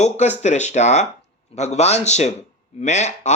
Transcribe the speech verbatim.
लोकस्त्रष्टा भगवान शिव, मैं